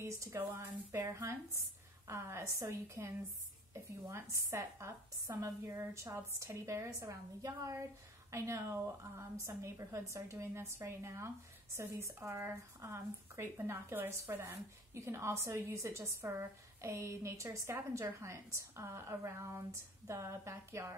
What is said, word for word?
to go on bear hunts. Uh, so you can, if you want, set up some of your child's teddy bears around the yard. I know um, some neighborhoods are doing this right now, so these are um, great binoculars for them. You can also use it just for a nature scavenger hunt uh, around the backyard.